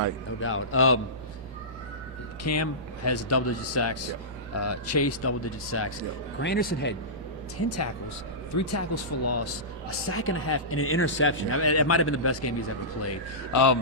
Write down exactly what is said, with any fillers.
Right. No doubt. Um, Cam has double-digit sacks. Yeah. Uh, Chase, double-digit sacks. Yeah. Granderson had ten tackles, three tackles for loss, a sack and a half, and an interception. Yeah. I mean, it might have been the best game he's ever played. Um,